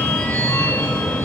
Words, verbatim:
(no speech)